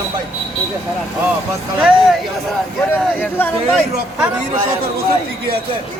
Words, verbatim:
ভাই ওকে সারা হ্যাঁ বাস কালা এই সারা ভাই সতেরো বছর ঠিকই আছে